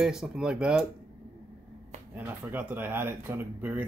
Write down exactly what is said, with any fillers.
something like that. And I forgot that I had it kind of buried